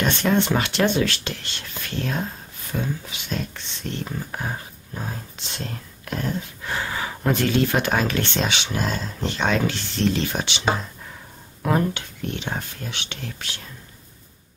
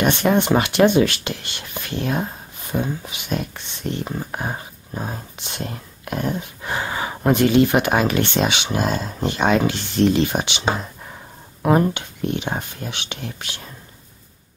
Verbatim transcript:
Das ja, es macht ja süchtig. vier, fünf, sechs, sieben, acht, neun, zehn, elf. Und sie liefert eigentlich sehr schnell. Nicht eigentlich, sie liefert schnell. Und wieder vier Stäbchen.